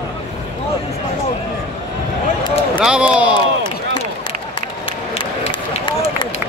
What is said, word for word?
Bravo!